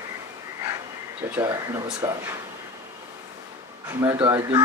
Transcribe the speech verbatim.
चाचा नमस्कार। मैं तो आज दिन